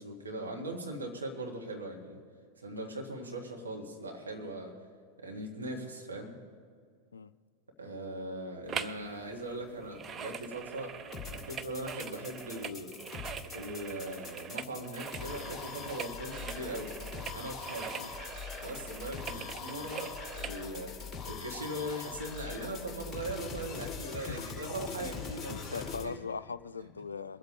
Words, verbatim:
وكده، وعندهم سندوتشات برضه حلوة يعني، سندوتشاتهم مش وحشة خالص، لا حلوة يعني، تنافس فاهم. مم. آه انا عايز اقول لك، انا بقالي فترة الفترة اللي انا كنت بحب ال- المطعم هناك ده، كنت باكل عصير كتير أوي انا وصحابي، بس بقالي في مرة الكاشير هو اللي كسبنا، قال لنا طب ما تغير لنا الأكل ده، بس ده أول حاجة. خلاص بقى حافظ انت